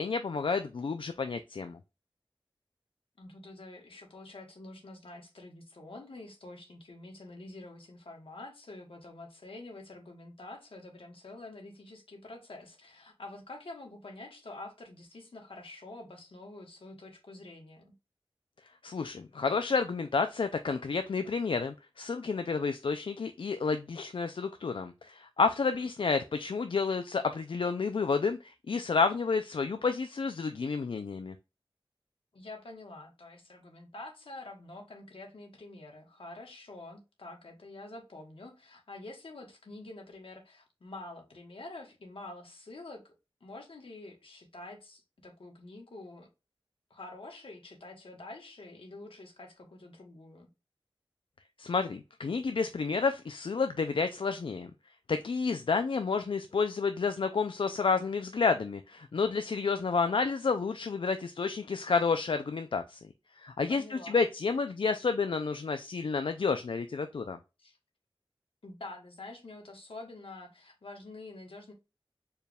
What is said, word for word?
Они помогают глубже понять тему. Ну, тут это еще, получается, нужно знать традиционные источники, уметь анализировать информацию, потом оценивать аргументацию. Это прям целый аналитический процесс. А вот как я могу понять, что автор действительно хорошо обосновывает свою точку зрения? Слушай, хорошая аргументация– это конкретные примеры, ссылки на первоисточники и логичная структура. Автор объясняет, почему делаются определенные выводы и сравнивает свою позицию с другими мнениями. Я поняла. То есть аргументация равно конкретные примеры. Хорошо, так, это я запомню. А если вот в книге, например, мало примеров и мало ссылок, можно ли считать такую книгу хорошей, читать ее дальше, или лучше искать какую-то другую? Смотри, книги без примеров и ссылок доверять сложнее. Такие издания можно использовать для знакомства с разными взглядами, но для серьезного анализа лучше выбирать источники с хорошей аргументацией. А есть ли у Поняла. тебя темы, где особенно нужна сильно надежная литература? Да, ты знаешь, мне вот особенно важны надежные